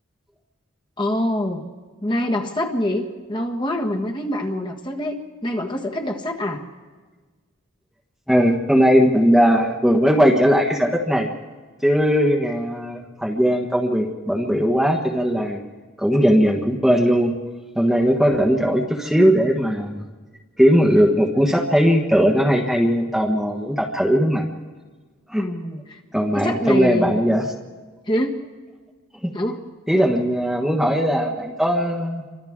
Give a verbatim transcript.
Ồ, nay đọc sách nhỉ? Lâu quá rồi mình mới thấy bạn ngồi đọc sách đấy. Nay bạn có sở thích đọc sách à? Ừ, hôm nay mình à, vừa mới quay trở lại cái sở thích này chứ à, thời gian công việc bận bịu quá cho nên là cũng dần dần cũng quên luôn. Hôm nay mới có rảnh rỗi chút xíu để mà kiếm một được một cuốn sách thấy tựa nó hay hay tò mò muốn đọc thử đó mà. Ừ. Còn Cái bạn sách hôm nay này bạn giờ hả? Hả? ý là mình à, muốn hỏi là bạn có